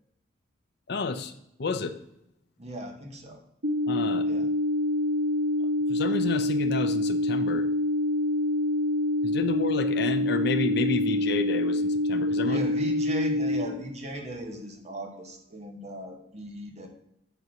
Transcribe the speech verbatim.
Oh, that's was it? Yeah, I think so. Uh, Yeah. for some reason, I was thinking that was in September. Because didn't the war like end, or maybe maybe V J Day was in September? Because I Yeah, remember. V J Day, yeah, V J Day is, is in August, and uh, V E Day.